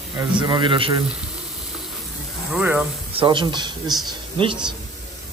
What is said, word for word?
Es ist immer wieder schön. Oh ja, Sergeant isst nichts.